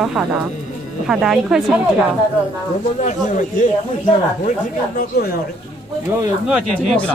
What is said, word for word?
好的，好的，一块钱一条。有有，我今天给他。